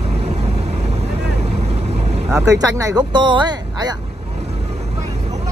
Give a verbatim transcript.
À, cây chanh này gốc to ấy anh ạ.